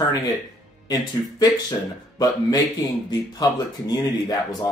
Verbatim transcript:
turning it into fiction, but making the public community that was